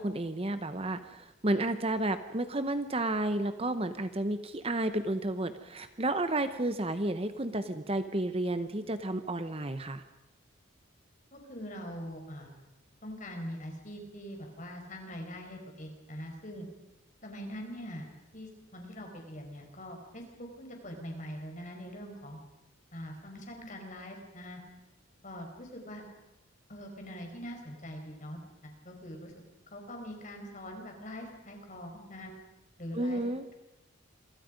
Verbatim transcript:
คุณเองเนี่ยแบบว่าเหมือนอาจจะแบบไม่ค่อยมั่นใจแล้วก็เหมือนอาจจะมีขี้อายเป็น introvert แล้วอะไรคือสาเหตุให้คุณตัดสินใจไปเรียนที่จะทำออนไลน์ค่ะก็คือเราเอ่อต้องการมีอาชีพที่แบบว่าสร้างรายได้ให้ตัวเองนะคะซึ่งสมัยนั้นเนี่ยที่ตอนที่เราไปเรียนเนี่ยก็เฟซบุ๊กเพิ่งจะเปิดใหม่ๆเลยนะคะในเรื่องของอ่าฟังก์ชันการไลฟ์นะคะก็รู้สึกว่าเออเป็นอะไรที่น่าสนใจดีเนาะนะก็คือรู้สึกเขาก็มีการสอนแบบไลฟ์ขายของนะคะหรืออือฮึไลฟ์